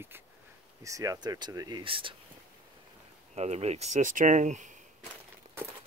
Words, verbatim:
You see out there to the east. Another big cistern.